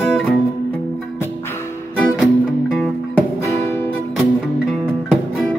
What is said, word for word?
(no speech)